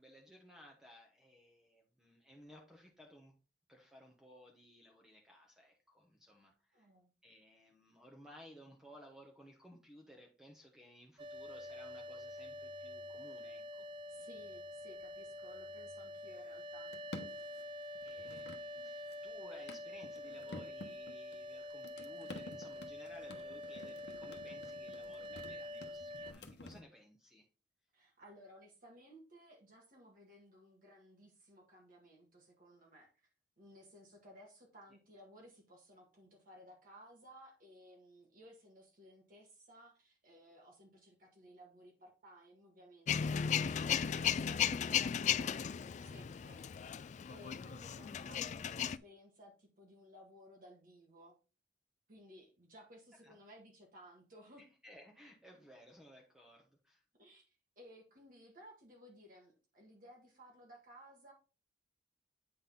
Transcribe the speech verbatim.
Bella giornata, ehm, e ne ho approfittato un per fare un po' di lavori da casa, ecco, insomma. Eh. Ehm, ormai da un po' lavoro con il computer e penso che in futuro sarà una cosa sempre più comune, ecco. Sì, sì, capisco, lo penso anch'io in realtà. Ehm, tu hai esperienza di lavori al computer, insomma in generale volevo chiederti come pensi che il lavoro cambierà nei prossimi anni. Cosa ne pensi? Allora, onestamente già stiamo vedendo un grandissimo cambiamento secondo me, nel senso che adesso Sì. tanti lavori si possono appunto fare da casa e mh, io essendo studentessa eh, ho sempre cercato dei lavori part-time ovviamente sì, e non ho mai avuto l'esperienza tipo di un lavoro dal vivo, quindi già questo Ah. secondo me dice tanto. Eh, è vero, sono d'accordo. E quindi, però ti devo dire, l'idea di farlo da casa